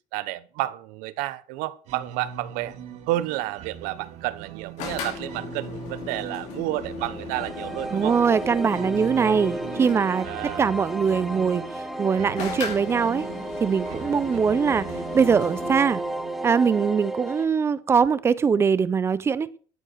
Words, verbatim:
là để bằng người ta, đúng không? Bằng bạn, bằng bè, hơn là việc là bạn cần là nhiều. Có nghĩa là đặt lên bàn cân vấn đề là mua để bằng người ta là nhiều hơn, đúng Đúng không? rồi, căn bản là như thế này, khi mà tất cả mọi người ngồi ngồi lại nói chuyện với nhau ấy, thì mình cũng mong muốn là bây giờ ở xa, à, mình mình cũng có một cái chủ đề để mà nói chuyện ấy.